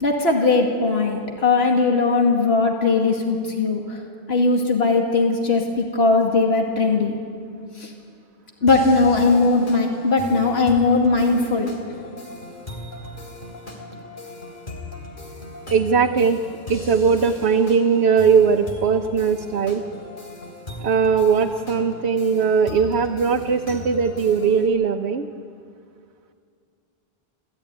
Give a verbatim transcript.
That's a great point, uh, and you learn what really suits you. I used to buy things just because they were trendy, but now I'm more mind- but now I'm more mindful. Exactly. It's about uh, finding uh, your personal style. Uh, what's something uh, you have brought recently that you really loving?